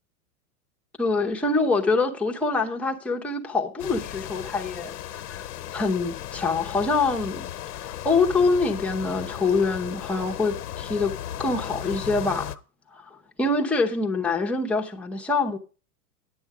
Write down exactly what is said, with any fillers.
对，甚至我觉得足球来说，它其实对于跑步的需求它也很强，好像欧洲那边的球员好像会踢得更好一些吧，因为这也是你们男生比较喜欢的项目。